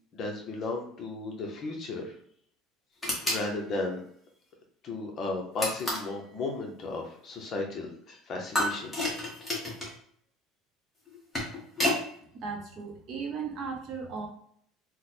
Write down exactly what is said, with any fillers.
does belong to the future rather than to a passing mo- moment of societal fascination. That's true. Even after all